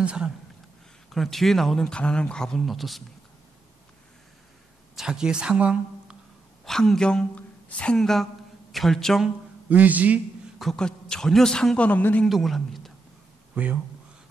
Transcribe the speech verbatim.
사람입니다. 그러나 뒤에 나오는 가난한 과부는 어떻습니까? 자기의 상황, 환경, 생각, 결정, 의지, 그것과 전혀 상관없는 행동을 합니다. 왜요?